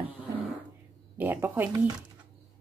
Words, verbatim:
แดดบ่ค่อยมี